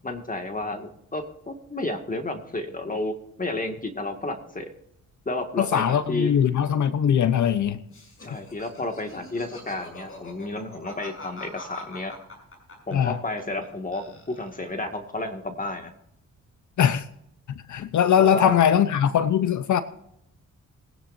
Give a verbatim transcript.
มั่นใจว่าเออไม่อยากเรียนฝรั่งเศสหรอเราไม่อยากเรียนอังกฤษแต่เราฝรั่งเศสแล้วแบบเราภาษาเราไปสถานที่ดีอยู่แล้วทำไมต้องเรียนอะไรอย่างเงี้ยใช่ทีแล้วพอเราไปสถานที่ราชการเนี้ยผมมีเรื่องผมต้องไปทำเอกสารเนี้ยผมเข้าไปอ่าเสร็จแล้วผมบอกว่าผมพูดฝรั่งเศสไม่ได้เขาเขาไล่ผมกลับบ้านนะแล้วแล้วแล้วบอกว่า ทำไงต้องหาคนพูดฝรั่ง